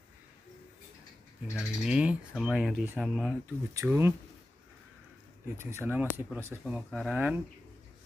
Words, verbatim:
tinggal ini sama yang di sama itu ujung di ujung sana masih proses pemekaran.